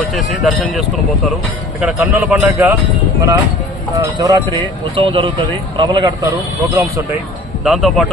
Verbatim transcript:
వచ్చేసి దర్శనం చేసుకుని పోతారు. ఇక్కడ కన్నుల పండుగ మన శివరాత్రి ఉత్సవం జరుగుతుంది. ప్రభలు కడతారు, ప్రోగ్రామ్స్ ఉంటాయి. దాంతోపాటు